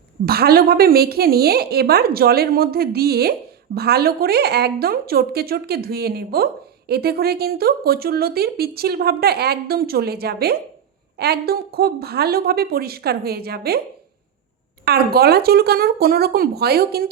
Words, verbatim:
ভালোভাবে মেখে নিয়ে এবার জলের মধ্যে দিয়ে ভালো করে একদম চটকে চটকে ধুয়ে নেব। এতে করে কিন্তু কচুরলতির পিচ্ছিল ভাবটা একদম চলে যাবে, একদম খুব ভালোভাবে পরিষ্কার হয়ে যাবে। আর গলা চুলকানোর কোনো রকম ভয়ও কিন্তু